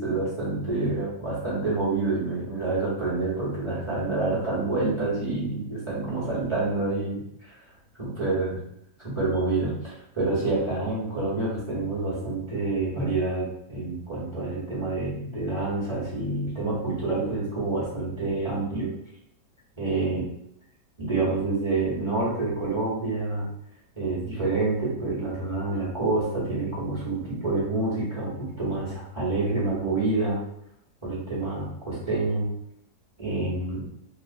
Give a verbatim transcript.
es bastante, bastante movido y me, me sabe sorprender porque la- saben dar tan vueltas y están como saltando y súper, súper movido. Pero sí, acá en Colombia pues tenemos bastante variedad en cuanto a ese tema de, de danzas y el tema cultural pues es como bastante amplio. Eh, digamos desde el norte de Colombia es diferente, pues la zona de la costa tiene como su tipo de música un poquito más alegre, más movida por el tema costeño. Em,